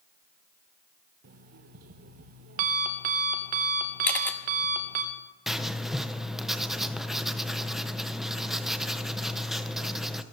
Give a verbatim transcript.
(no speech)